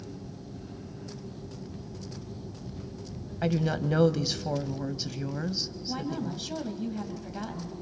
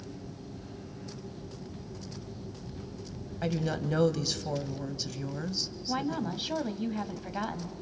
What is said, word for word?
I do not know these foreign words of yours. Why, Mamma, surely you haven't forgotten.